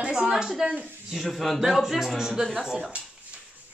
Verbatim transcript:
Mais sinon, je te donne. Si je fais un don. Mais au pire, je te donne là, c'est là.